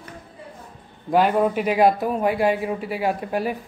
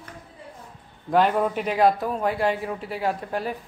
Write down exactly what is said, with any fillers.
गाय को रोटी दे के आता हूँ भाई, गाय की रोटी दे के आते पहले।